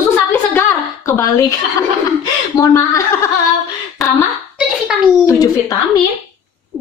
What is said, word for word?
susu sapi segar. Kebalik. Mohon maaf. Sama tujuh vitamin. tujuh vitamin.